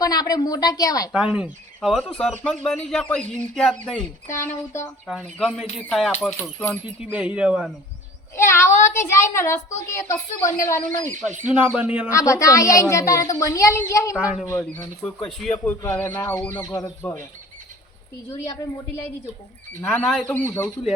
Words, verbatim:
પણ આપણે મોટા કહેવાય તાણી હવે તો સરપંચ બની જા કોઈ ચિંતા જ નહીં તાણે હું તો તાણે ગમે જે થાય આપો તો શાંતિથી બેહી રહેવાનું એ આવો કે જાય ને રસ્તો કે કશું બનેવાનું નહીં કશું ના બનેલું આ બધા આયા જતા રહે તો બનિયાલી ગયા હિમ તાણે વળી અને કોઈ કશું કોઈ કરે ના આવું ન ઘર જ ભરે તિજોરી આપણે મોટી લાવી દીજો કો ના ના એ તો હું જાઉં છું